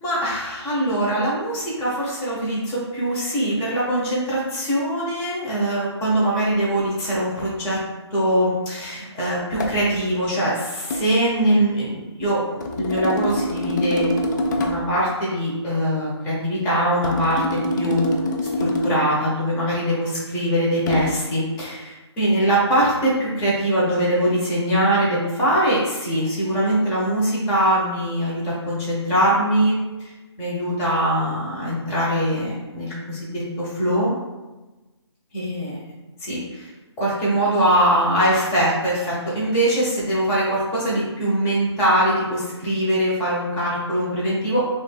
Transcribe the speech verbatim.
Ma allora, la musica forse la utilizzo più sì, per la concentrazione, ehm, quando magari devo iniziare un progetto, ehm, più creativo, cioè se nel ehm, io il mio lavoro si divide in una parte di, ehm, creatività, una parte più strutturata, dove magari devo scrivere dei testi. Quindi nella parte più creativa dove devo disegnare, devo fare, sì, sicuramente la musica mi aiuta a concentrarmi, mi aiuta a entrare nel cosiddetto flow e sì, in qualche modo ha ha effetto, ha effetto. Invece se devo fare qualcosa di più mentale, tipo scrivere, fare un calcolo, un preventivo,